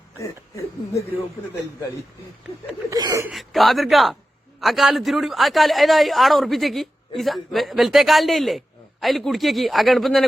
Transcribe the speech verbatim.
കാതിർക്ക ആ കാല് തിരുവടി ആ കാല് ഏതായി ആടെ ഉറപ്പിച്ചേക്ക് ഈ വെലത്തെ കാലിന്റെ ഇല്ലേ അതിൽ കുടിക്കേക്ക് ആ ഗണപ്പം തന്നെ